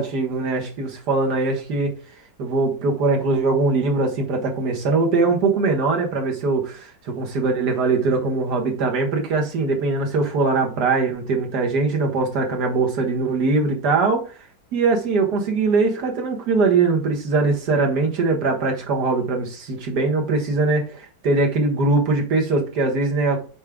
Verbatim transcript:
Contigo, né? Acho que você falando aí, acho que eu vou procurar inclusive algum livro assim para estar começando. Eu vou pegar um pouco menor, né, para ver se eu, se eu consigo ali levar a leitura como hobby também, porque assim, dependendo se eu for lá na praia e não tem muita gente, né, eu posso estar com a minha bolsa ali no livro e tal. E assim, eu conseguir ler e ficar tranquilo ali, não precisar necessariamente, né, para praticar um hobby, para me sentir bem, não precisa, né, ter aquele grupo de pessoas, porque às vezes, né,